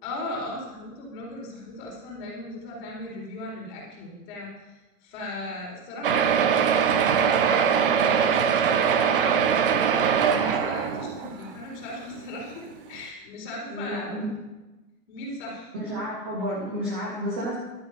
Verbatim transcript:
اه اه صاحبته بلوجر، وصاحبته اصلا دايما بتطلع تعمل ريفيو عن الاكل وبتاع. فالصراحة مش عارفة اشتم ايه، فانا مش عارفة الصراحة. مش عارفة لا، مين صح. مش عارفة برضه، مش عارفة، بس أنا